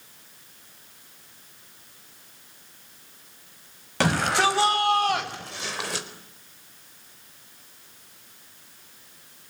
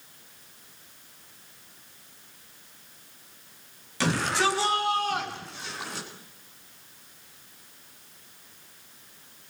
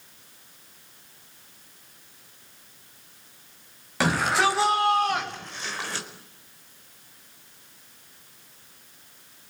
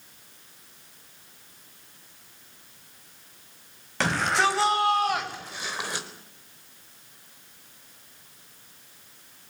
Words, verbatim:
(no speech)